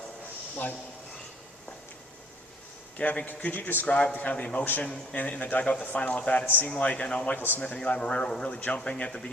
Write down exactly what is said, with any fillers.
Mike. Gavin, could you describe the kind of the emotion in, in the dugout, the final at bat? It seemed like, I know Michael Smith and Eli Marrero were really jumping at the beginning.